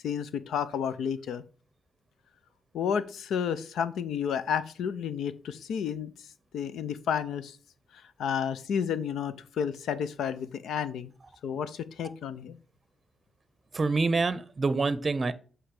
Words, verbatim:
scenes we talk about later. What's uh, something you absolutely need to see in s- the in the final s- uh, season, you know, to feel satisfied with the ending? So, what's your take on it? For me, man, the one thing I